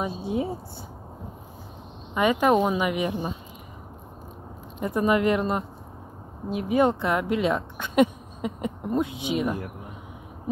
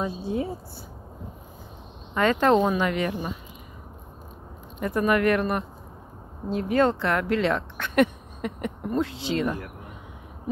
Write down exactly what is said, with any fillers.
Молодец. А это он, наверное. Это, наверное, не белка, а беляк. Мужчина.